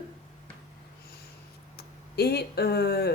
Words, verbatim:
Et euh,